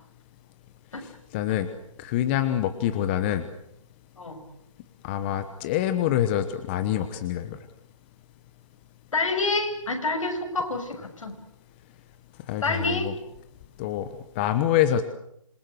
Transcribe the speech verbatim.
일단은 그냥 먹기보다는 어. 아마 잼으로 해서 좀 많이 먹습니다, 이걸. 딸기? 아니 딸기 손과 겉이 같잖아. 딸기? 또 나무에서